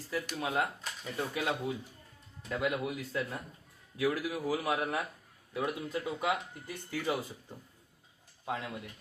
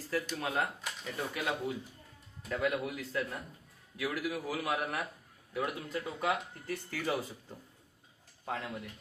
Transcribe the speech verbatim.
दिसतात तुम्हाला या टोक्याला होल, डब्याला होल दिसतात ना, जेवढे तुम्ही होल माराल ना तेवढा तुमचा टोका तिथे स्थिर राहू शकतो पाण्यामध्ये.